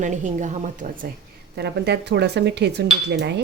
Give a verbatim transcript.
आणि हिंग हा महत्त्वाचा आहे. तर आपण त्यात थोडासा मी ठेचून घेतलेला आहे.